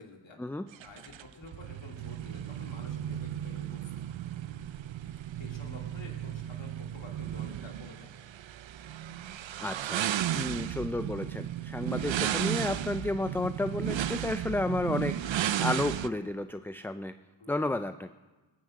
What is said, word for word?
যদি আপনি হুম, ডায়েটের লক্ষণের উপর এরকম জোর দিলে তখন মানসিকভাবে একটু প্রস্তুত। এইসব লক্ষণে এরকম সাধারণ পক্ষপাত কিন্তু অনেকটা কমে যায়। আচ্ছা। হুম, সুন্দর বলেছেন। সাংবাদিকতা নিয়ে আপনার যে মতামতটা বললেন, সেটা আসলে আমার অনেক আলো খুলে দিল চোখের সামনে। ধন্যবাদ আপনাকে।